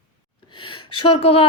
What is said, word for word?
স্বর্গগামী